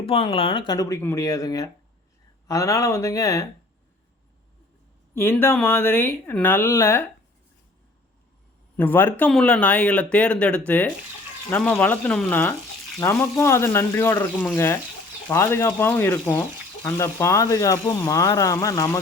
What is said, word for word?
இருப்பாங்களான்னு கண்டுபிடிக்க முடியாதுங்க. அதனால் வந்துங்க இந்த மாதிரி நல்ல வர்க்கமுள்ள நாய்களை தேர்ந்தெடுத்து நம்ம வளர்த்துனோம்னா நமக்கும் அது நன்றியோடு இருக்குமுங்க, பாதுகாப்பாகவும் இருக்கும். அந்த பாதுகாப்பு மாறாமல் நமக்கு